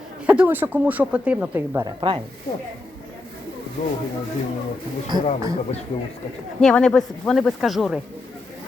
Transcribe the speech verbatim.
Я думаю, що кому що потрібно, то і бере, правильно? Довгі, надільні, тому що рано кабачки ускачуть. Ні, вони без, вони без кожури.